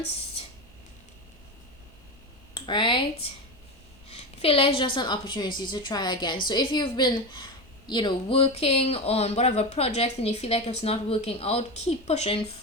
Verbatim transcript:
right? I feel like it's just an opportunity to try again. So if you've been, you know, working on whatever project and you feel like it's not working out, keep pushing